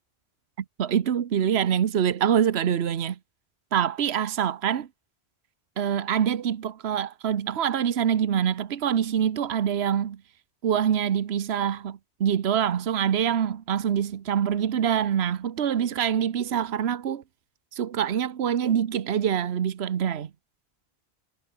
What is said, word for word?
Oh, itu pilihan yang sulit. Aku suka dua-duanya. Tapi asalkan eh, ada tipe ke, kalau di- aku nggak tahu di sana gimana. Tapi kalau di sini tuh ada yang kuahnya dipisah gitu langsung, ada yang langsung dicampur gitu dan, nah aku tuh lebih suka yang dipisah karena aku sukanya kuahnya dikit aja, lebih suka dry.